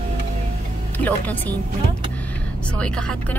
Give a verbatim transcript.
loob ng Saint Nick. So, ikakat ko na